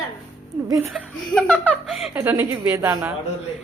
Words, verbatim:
বেদানা এটা নাকি বেদানা